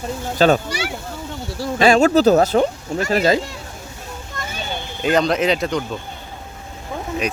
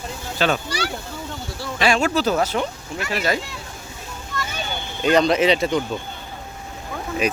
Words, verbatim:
চলো হ্যাঁ উঠবো তো, আসো আমরা এখানে যাই। এই আমরা এই রাইডটাতে উঠবো।